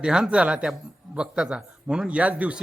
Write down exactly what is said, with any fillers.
देहांत झाला त्या भक्ताचा, म्हणून याच दिवशी